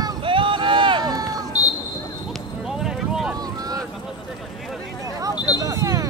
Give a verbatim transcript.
Leone!